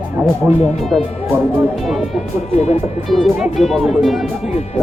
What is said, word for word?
আগে বললেন ওটা পরে